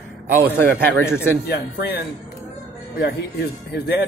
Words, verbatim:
Oh, it's played by Pat Richardson? And, yeah, and Friend, yeah, he, his, his dad